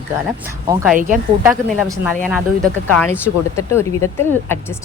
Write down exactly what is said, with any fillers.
ഓൻ കഴിക്കാൻ കൂട്ടാക്കുന്നില്ല. പക്ഷെ എന്നാൽ ഞാൻ അതും ഇതൊക്കെ കാണിച്ചു കൊടുത്തിട്ട് ഒരു വിധത്തിൽ അഡ്ജസ്റ്റ്